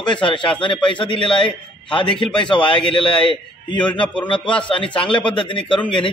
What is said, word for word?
शासनाने पैसा दिलेला आहे, हा देखील पैसा वाया गेलेला आहे। ही योजना पूर्णत्वास आणि चांगल्या पद्धतीने करून घेणे